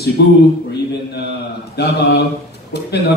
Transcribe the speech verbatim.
Cebu or even uh, Davao or even